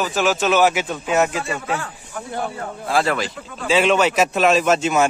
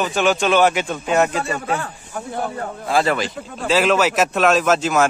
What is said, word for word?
चलो चलो आगे चलते हैं आगे चलते हैं। आ जाओ भाई, देख लो भाई कत्थल वाली बाजी मार